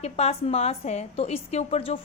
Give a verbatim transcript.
के पास मास है तो इसके ऊपर जो